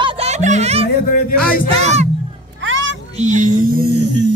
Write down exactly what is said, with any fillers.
Ahí está.